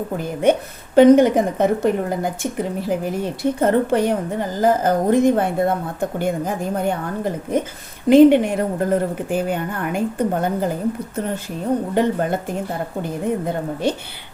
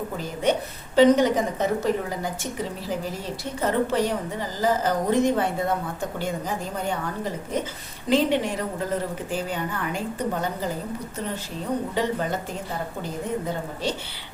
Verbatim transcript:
கூடியது. பெண்களுக்கு அந்த கருப்பையில் உள்ள நச்சு கிருமிகளை வெளியேற்றி கருப்பையை வந்து நல்லா உறுதி வாய்ந்ததாக மாற்றக்கூடியதுங்க. அதே மாதிரி ஆண்களுக்கு நீண்ட நேரம் உடலுறவுக்கு தேவையான அனைத்து பலன்களையும் புத்துணர்ச்சியும் உடல் பலத்தையும் தரக்கூடியது இந்த ரெமடி.